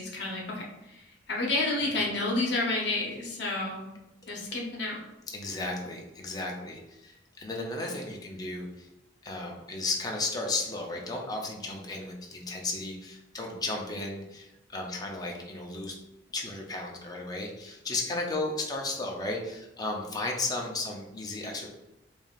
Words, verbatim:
It's kind of like, okay, every day of the week, I know these are my days, so just skipping out. Exactly, exactly. And then another thing you can do um, is kind of start slow, right? Don't obviously jump in with the intensity. Don't jump in um, trying to like, you know, lose two hundred pounds right away. Just kind of go start slow, right? Um, find some some easy exercise